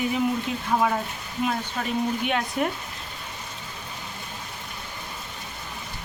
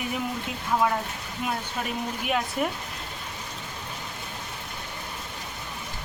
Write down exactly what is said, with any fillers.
এই যে মুরগির খাবার আছে, সরি মুরগি আছে।